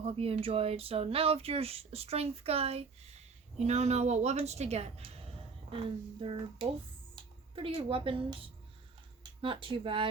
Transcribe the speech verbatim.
hope you enjoyed. So now if you're a strength guy, you now know what weapons to get. And they're both pretty good weapons. Not too bad.